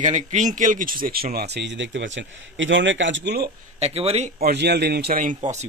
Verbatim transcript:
এখানে ক্রিঙ্কেল কিছু সেকশনও আছে, এই যে দেখতে পাচ্ছেন। এই ধরনের কাজগুলো একেবারেই অরিজিনাল ডেনিম ছাড়া ইম্পসিবল।